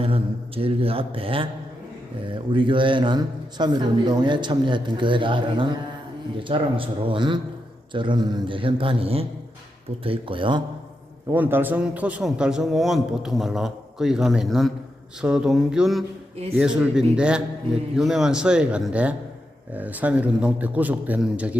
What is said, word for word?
제일 앞에 우리 교회는 삼일 운동에 참여했던 교회다라는 이제 자랑스러운 저런 이제 현판이 붙어 있고요. 이건 달성 토성 달성공원 보통 말로 거기 가면 있는 서동균 예술비인데 유명한 서예가인데 삼일 운동 때 구속된 적이